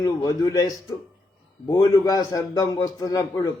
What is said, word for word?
నువ్వు వదిలేస్తూ బోలుగా శబ్దం వస్తున్నప్పుడు